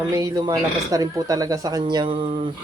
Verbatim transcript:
May lumalabas na rin po talaga sa kanyang